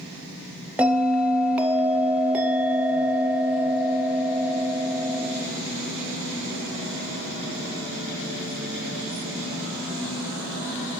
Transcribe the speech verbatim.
(no speech)